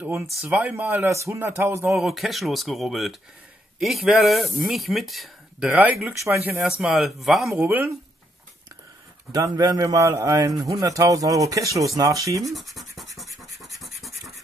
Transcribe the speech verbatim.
und zweimal das hunderttausend Euro Cash losgerubbelt. Ich werde mich mit drei Glücksschweinchen erstmal warm rubbeln. Dann werden wir mal ein hunderttausend Euro Cash los nachschieben.